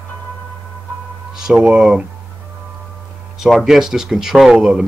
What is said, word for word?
So, uh, so I guess this control of the